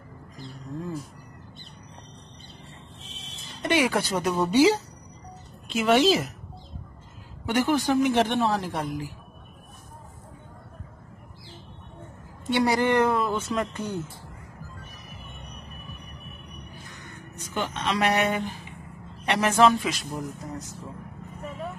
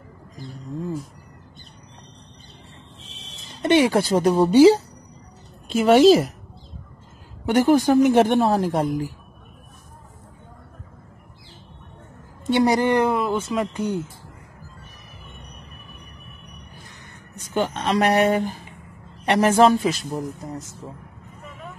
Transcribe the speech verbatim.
अरे कछुआ तो वो भी है कि वही है? वो देखो उसने अपनी गर्दन वहां निकाल ली। ये मेरे उसमें थी, इसको अमेज़न फिश बोलते हैं इसको।